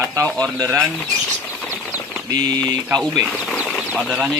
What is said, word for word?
atau orderan di K U B. Orderannya